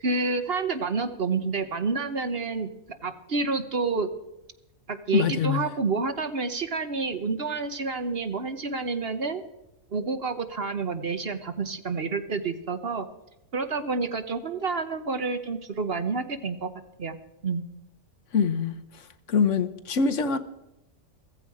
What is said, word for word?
그 사람들 만나도 너무 좋은데 만나면은 그 앞뒤로 또 막 맞아요, 얘기도 하고 맞아요. 뭐 하다 보면 시간이 운동하는 시간이 뭐 한 시간이면은 오고 가고 다음에 막 네 시간, 다섯 시간 막 이럴 때도 있어서 그러다 보니까 좀 혼자 하는 거를 좀 주로 많이 하게 된 것 같아요. 음. 음. 그러면 취미생활